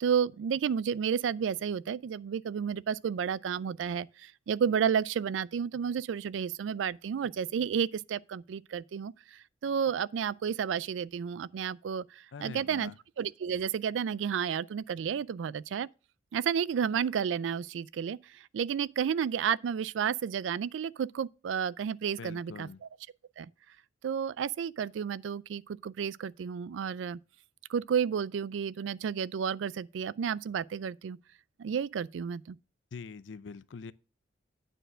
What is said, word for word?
तो देखिए मुझे मेरे साथ भी ऐसा ही होता है कि जब भी कभी मेरे पास कोई बड़ा काम होता है या कोई बड़ा लक्ष्य बनाती हूँ, तो मैं उसे छोटे-छोटे हिस्सों में बाँटती हूँ और जैसे ही एक स्टेप कंप्लीट करती हूँ, तो अपने आप को ही शाबाशी देती हूँ। अपने आप को अ, अरे कहते हैं ना वाह! छोटी-छोटी चीज़ें जैसे कहते हैं ना कि हाँ यार तूने कर लिया ये तो बहुत अच्छा है। ऐसा नहीं कि घमंड कर लेना है उस चीज़ के लिए, लेकिन एक कहें ना कि आत्मविश्वास जगाने के लिए खुद को अ, कहें प्रेज़ करना भी बिल्कुल। काफ़ी आवश्यक होता है। तो ऐसे ही करती हूँ मैं तो कि खुद को प्रेज़ करती हूँ और खुद को ही बोलती हूँ कि तूने अच्छा किया, तू और कर सकती है। अपने आप से बातें करती हूँ। यही करती हूँ मैं तो। जी, जी, बिल्कुल ये